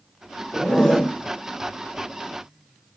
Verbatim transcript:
(no speech)